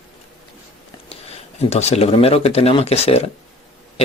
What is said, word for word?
Entonces lo primero que tenemos que hacer